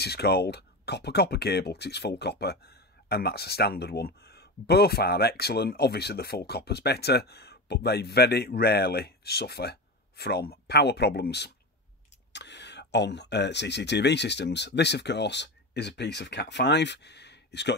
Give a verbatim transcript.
is called copper copper cable because it's full copper, and that's a standard one. Both are excellent. Obviously the full copper's better, but they very rarely suffer from power problems on uh, C C T V systems. This, of course, is a piece of Cat five. It's got